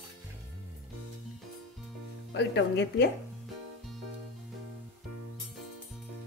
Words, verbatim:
पलटवून घेतले.